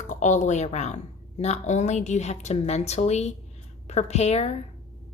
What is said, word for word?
all the way around. Not only do you have to mentally prepare,